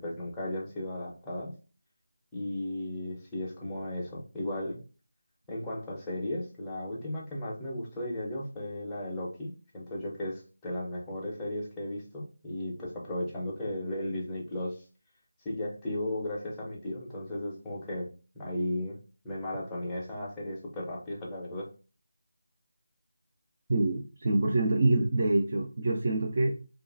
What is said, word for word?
pues nunca hayan sido adaptadas. Y sí es como eso. Igual en cuanto a series, la última que más me gustó, diría yo, fue la de Loki. Siento yo que es de las mejores series que he visto. Y pues aprovechando que el, el Disney Plus sigue activo gracias a mi tío, entonces es como que ahí me maratoneé esa serie súper rápido, la verdad. Sí, cien por ciento. Y de hecho, yo siento que